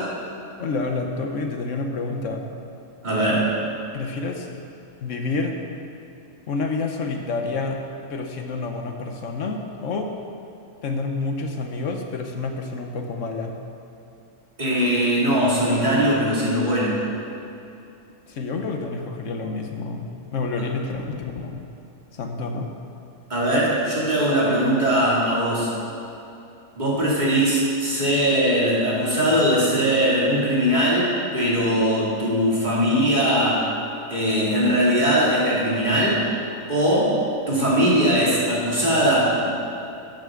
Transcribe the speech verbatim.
Hola, hola, Tommy, te tenía una pregunta. A ver, ¿Prefieres vivir una vida solitaria pero siendo una buena persona o tener muchos amigos pero ser una persona un poco mala? eh, no, solitario, pero siendo bueno. Sí, yo creo que también escogería lo mismo. Me volvería literalmente como Santoro. A ver, yo te hago una pregunta a vos. ¿Vos preferís ser acusado de ser un criminal, pero tu familia eh, en realidad es la criminal? ¿O tu familia es acusada